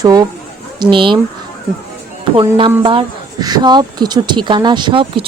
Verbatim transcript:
শোক, name, phone number, সব কিছু ঠিকানা সব কিছু